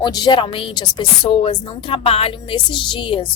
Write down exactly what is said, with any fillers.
onde geralmente as pessoas não trabalham nesses dias,